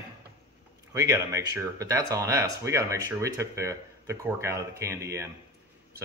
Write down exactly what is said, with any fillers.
we got to make sure, but that's on us. We got to make sure we took the, the cork out of the candy in.